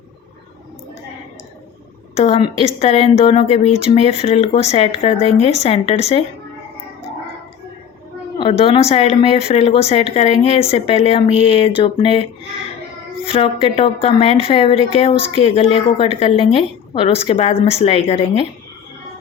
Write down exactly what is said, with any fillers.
तो हम इस तरह इन दोनों के बीच में ये फ्रिल को सेट कर देंगे सेंटर से, और दोनों साइड में फ्रिल को सेट करेंगे। इससे पहले हम ये जो अपने फ्रॉक के टॉप का मेन फैब्रिक है उसके गले को कट कर लेंगे और उसके बाद में सिलाई करेंगे।